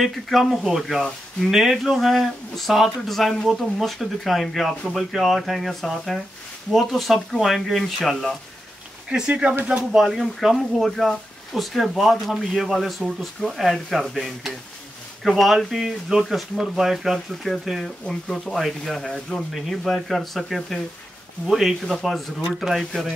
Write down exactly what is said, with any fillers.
एक कम होगा। नेट जो है सात डिज़ाइन वो तो मस्ट दिखाएंगे आपको, बल्कि आठ हैं या सात हैं, वो तो सबको आएंगे इंशाल्लाह। किसी का भी जब वॉल्यूम कम होगा उसके बाद हम ये वाले सूट उसको ऐड कर देंगे। क्वालिटी जो कस्टमर बाय कर चुके थे उनको तो आइडिया है, जो नहीं बाय कर सके थे वो एक दफ़ा ज़रूर ट्राई करें।